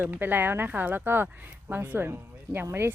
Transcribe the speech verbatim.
เสริมไปแล้วนะคะแล้วก็บางส่วนยังไม่ได้